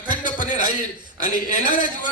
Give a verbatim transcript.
अखंडपणे राहील आणि येणाऱ्या जीवन